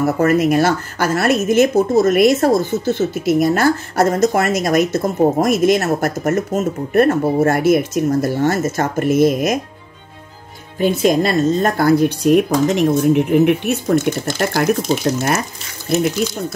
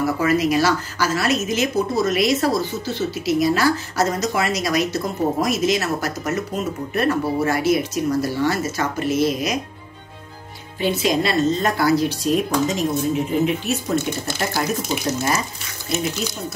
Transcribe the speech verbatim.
குழந்தைங்கலாம். அதனால இதிலே போட்டு ஒரு லேசா ஒரு சுத்து சுத்திட்டீங்கன்னா அது வந்து குழந்தைங்க வயிற்றுக்கும் போகும். இதுலயே நம்ம பத்து பல்லு பூண்டு போட்டு நம்ம ஒரு அடி அடிச்சுன்னு வந்துடலாம் இந்த சாப்பர்லயே. ஃப்ரெண்ட்ஸ், எண்ணெய் நல்லா காஞ்சிடுச்சு. இப்போ வந்து நீங்கள் ஒரு ரெண்டு ரெண்டு டீஸ்பூன் கிட்டத்தட்ட கடுகு போட்டுங்க. ரெண்டு டீஸ்பூன்